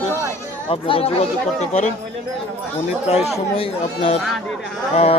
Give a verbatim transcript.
আপনারা যোগাযোগ করতে পারেন। উনি প্রায় সময় আপনার